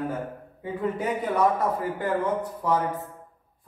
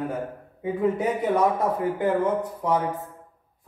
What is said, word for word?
It will take a lot of repair works for its